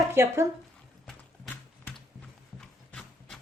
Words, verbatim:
yapın.